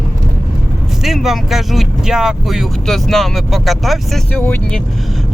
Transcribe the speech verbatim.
Всім вам кажу дякую, хто з нами покатався сьогодні.